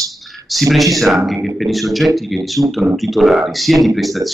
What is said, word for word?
Si precisa anche che per i soggetti che risultano titolari sia di prestazioni